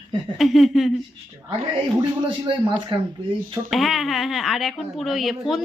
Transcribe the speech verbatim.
আগে এই হুডিগুলো ছিল এই মাঝখান এই ছোট। হ্যাঁ হ্যাঁ হ্যাঁ, আর এখন পুরো ইয়ে ফোন